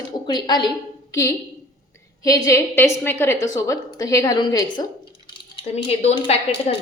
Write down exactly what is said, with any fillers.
उकळी आली की हे जे टेस्ट मेकर येतं सोबत तर हे घालून घ्यायचं. तर मी हे दोन पॅकेट घालते.